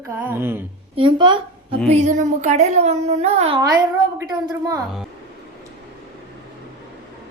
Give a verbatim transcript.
ஏன்பா அப்ப இது நம்ம கடையில வாங்கணும்னா ஆயிரம் ரூபாய் கிட்ட வந்துருமா?